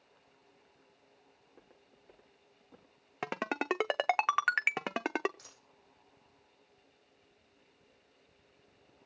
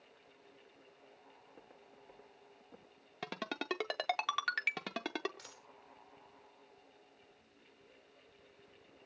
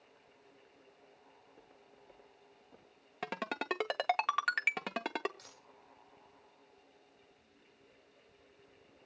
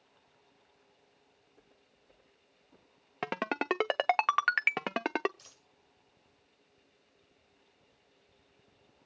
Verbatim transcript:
(no speech)